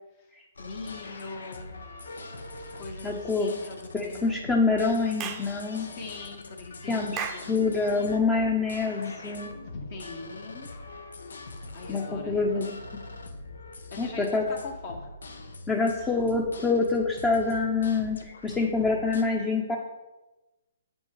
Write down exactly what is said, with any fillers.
Tatu feito com uns camarões, não? Sim, por exemplo. Que é a mistura, uma maionese. Sim. Uma qualquer coisa. Mas por acaso está com fome. Por acaso estou a gostar, mas tenho que comprar também mais vinho para